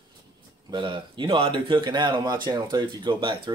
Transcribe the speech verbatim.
But uh, you know I do cooking out on my channel too if you go back through.